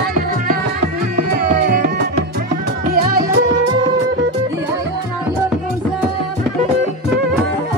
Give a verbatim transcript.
(no speech)